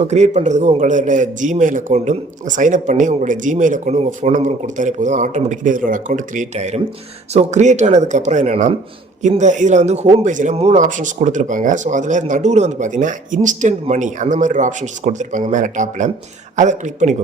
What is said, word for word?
So create பண்ணுறதுக்கு உங்களோட Gmail அக்கௌண்ட்டும் sign up பண்ணி உங்களோட ஜிமெயில் அக்கௌண்ட்டும் உங்கள் ஃபோன் நம்பரும் கொடுத்தாலே போதும், ஆட்டோமேட்டிக்கலி இதில் ஒரு அக்கௌண்ட் க்ரியேட் ஆயிரும். ஸோ க்ரியேட் ஆனதுக்கப்புறம் என்னென்னா இந்த இதில் வந்து ஹோம் பேஜில் மூணு ஆப்ஷன்ஸ் கொடுத்துருப்பாங்க. ஸோ அதில் நடுவில் வந்து பார்த்திங்கன்னா இன்ஸ்டன்ட் மணி அந்த மாதிரி ஒரு ஆப்ஷன்ஸ் கொடுத்துருப்பாங்க மேலே டாப்பில். அதை கிளிக் பண்ணிக்கோங்க.